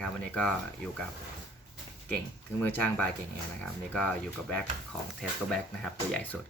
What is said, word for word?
ครับวันนี้ก็อยู่กับเก่งเครื่องมือช่างบายเก่งเองนะครับวันนี้ก็อยู่กับแบ็คของ Testo Black นะครับตัวใหญ่สุด